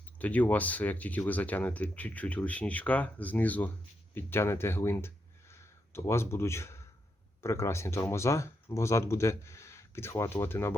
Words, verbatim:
Тоді у вас, як тільки ви затягнете чуть-чуть ручничка, знизу підтягнете гвинт, то у вас будуть прекрасні тормоза, бо зад буде підхватувати на